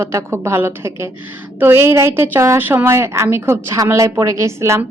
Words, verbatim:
খুব ভালো থাকে। তো এই রাইডে চড়ার সময় আমি খুব ঝামেলায় পড়ে গেছিলাম।